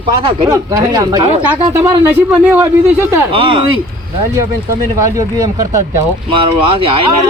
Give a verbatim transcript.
પાછા ઘરે કાકા તમારા નસીબમાં નહીં હોય બીજું શું તાર વાલીઓ બેન તમે વાલીઓ બી એમ કરતા જ જાઓ મારો આ